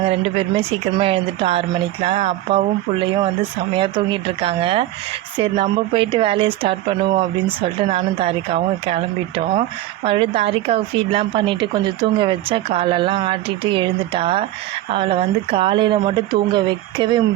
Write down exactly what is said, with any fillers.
நாங்கள் ரெண்டு பேருமே சீக்கிரமாக எழுந்துட்டோம் ஆறு மணிக்கெலாம். அப்பாவும் பிள்ளையும் வந்து செமையாக தூங்கிட்டு இருக்காங்க. சரி நம்ம போயிட்டு வேலையை ஸ்டார்ட் பண்ணுவோம் அப்படின்னு சொல்லிட்டு நானும் தாரிகாவும் கிளம்பிட்டோம். மறுபடியும் தாரிகாவை ஃபீட்லாம் பண்ணிவிட்டு கொஞ்சம் தூங்க வச்சா காலெல்லாம் ஆட்டிட்டு எழுந்துட்டா. அவளை வந்து காலையில் மட்டும் தூங்க வைக்கவே